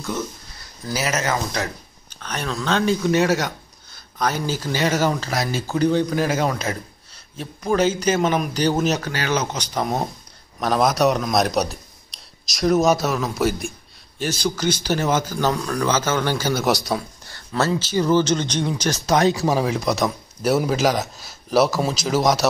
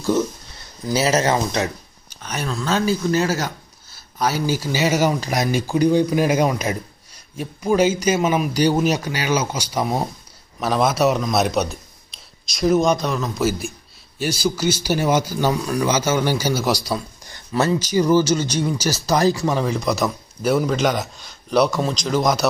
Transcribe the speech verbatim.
నీకు నీడగా ఉంటాడు. ఆయన ఉన్నాడు నీకు నీడగా, ఆయన నీకు నీడగా ఉంటాడు, ఆయన నీ కుడివైపు నీడగా ఉంటాడు. ఎప్పుడైతే మనం దేవుని యొక్క నీడలోకి వస్తామో మన వాతావరణం మారిపోద్ది, చెడు వాతావరణం పోయిద్ది. యేసుక్రీస్తు అనే వాతావరణం వాతావరణం కిందకు వస్తాం, మంచి రోజులు జీవించే స్థాయికి మనం వెళ్ళిపోతాం. దేవుని బిడ్డలారా, లోకము చెడు వాతావరణం